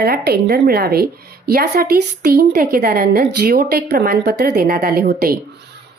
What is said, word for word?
Tender मिळावे यासाठी तीन ठेकेदारांना जिओटेक प्रमाणपत्र देण्यात आले होते.